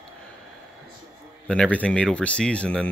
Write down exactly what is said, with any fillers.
than everything made overseas, and then